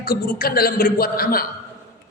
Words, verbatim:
keburukan dalam berbuat amal.